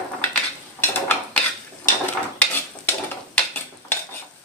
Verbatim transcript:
(no speech)